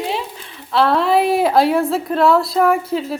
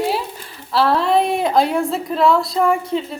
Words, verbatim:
Ay Ayaz'a Kral Şakirli